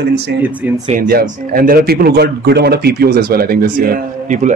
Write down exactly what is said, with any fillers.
insane. It's insane, yeah. It's insane. And there are people who got good amount of P P Os as well, I think, this yeah, year. Yeah. People